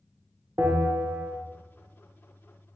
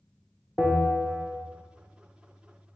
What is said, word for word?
(no speech)